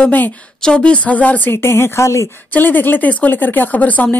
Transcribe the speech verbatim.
में चौबीस हजार सीटें हैं खाली। चलिए देख लेते हैं इसको लेकर क्या खबर सामने